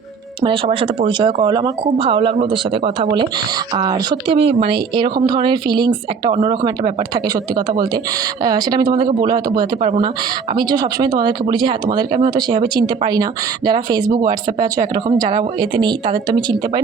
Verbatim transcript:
মানে সবার সাথে পরিচয় করালো। আমার খুব ভালো লাগলো ওদের সাথে কথা বলে। আর সত্যি আমি মানে এরকম ধরনের ফিলিংস একটা অন্যরকম একটা ব্যাপার থাকে সত্যি কথা বলতে, সেটা আমি তোমাদেরকে বলে হয়তো বোঝাতে পারবো না। আমি যে সবসময় তোমাদেরকে বলি যে হ্যাঁ তোমাদেরকে আমি হয়তো সেভাবে চিনতে পারি না, যারা ফেসবুক হোয়াটসঅ্যাপে আছো একরকম, যারা এতে নেই তাদের তো আমি চিনতে পারি